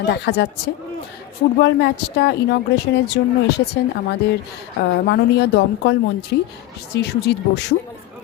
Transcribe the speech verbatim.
দেখা যাচ্ছে। ফুটবল ম্যাচটা ইনগ্রেশনের জন্য এসেছেন আমাদের মাননীয় দমকল মন্ত্রী শ্রী সুজিত বসু।